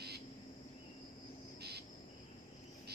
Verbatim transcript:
(no speech)